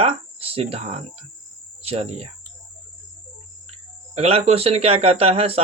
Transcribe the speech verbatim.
सिद्धांत। चलिए अगला क्वेश्चन क्या कहता है,